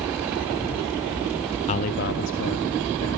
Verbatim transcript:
Alibaba is part of it.